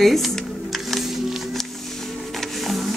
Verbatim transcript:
guys.